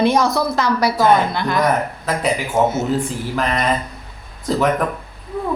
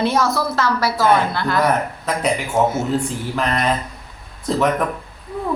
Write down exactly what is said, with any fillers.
อันนี้เอาส้มตำไปก่อนนะคะคือว่าตั้งแต่ไปขอปู่ฤาษีมารู้สึกว่าก็